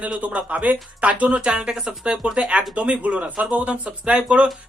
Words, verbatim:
তোমরা পাবে। তার জন্য চ্যানেলটাকে সাবস্ক্রাইব করতে একদমই ভুলো না। সর্বপ্রথম সাবস্ক্রাইব করো,